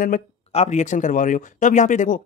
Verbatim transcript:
में आप रिएक्शन करवा रहे हो, तब यहाँ पे देखो